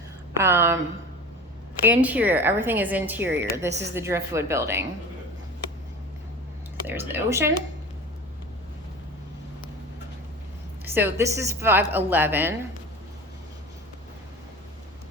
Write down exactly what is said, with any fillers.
Um, interior, everything is interior. This is the Driftwood building. There's the ocean. So this is five eleven.